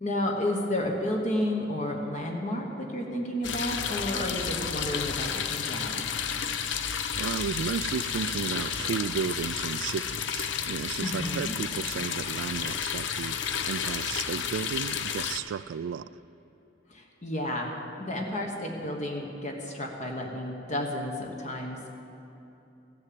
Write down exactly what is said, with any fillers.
Now, is there a building or landmark that you're thinking about, or are you just wondering about the design? Well, I was mostly thinking about key buildings in cities. You know, since I've heard people say that landmarks like the Empire State Building get struck a lot. Yeah, the Empire State Building gets struck by lightning dozens of times.